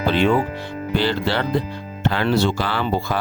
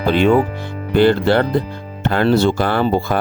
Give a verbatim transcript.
प्रयोग पेट दर्द, ठंड, जुकाम, बुखार